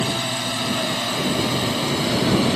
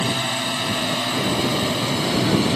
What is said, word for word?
(no speech)